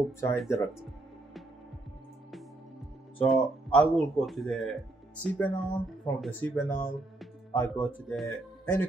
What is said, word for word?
upside directly. So I will go to the cPanel. From the cPanel, I go to the any